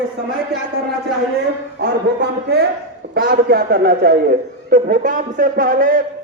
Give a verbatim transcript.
समय क्या करना चाहिए और भूकंप के बाद क्या करना चाहिए। तो भूकंप से पहले